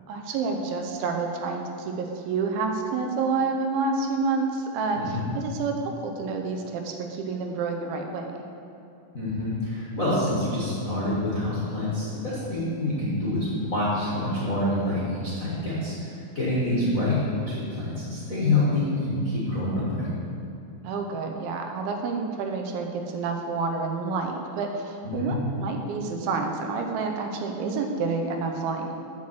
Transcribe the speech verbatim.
Actually, I've just started trying to keep a few house plants alive in the last few months, uh, but it's, so it's helpful to know these tips for keeping them growing the right way. Oh, good. Yeah, I'll definitely try to make sure it gets enough water and light. But what might be some signs that my plant actually isn't getting enough light?